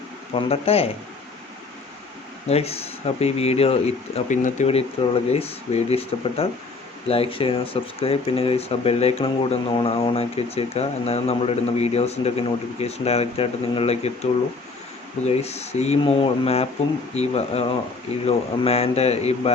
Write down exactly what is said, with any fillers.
പൊന്തട്ടെ guys. അപ്പോൾ ഈ video അപ്പോൾ ഇന്നത്തെ വീഡിയോ ഇത്രയുള്ള ഗൈസ്. വീഡിയോ ഇഷ്ടപ്പെട്ടാൽ ലൈക്ക് ചെയ്യണം, സബ്സ്ക്രൈബ്. പിന്നെ ഗൈസ് ആ ബെല്ലൈക്കണം കൂടെ ഒന്ന് ഓൺ ഓണാക്കി വെച്ചേക്കുക. എന്നാലും നമ്മളിടുന്ന വീഡിയോസിൻ്റെ ഒക്കെ നോട്ടിഫിക്കേഷൻ ഡയറക്റ്റായിട്ട് നിങ്ങളിലേക്ക് എത്തുള്ളൂ. അപ്പോൾ ഗൈസ് ഈ മോ മാപ്പും ഈ ഈ മാൻ്റെ ഈ